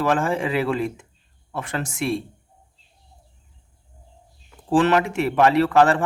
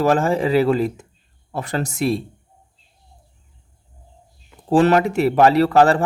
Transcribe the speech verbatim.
বলা হয় regolith. Option C. কোন মাটিতে বালি ও কাদার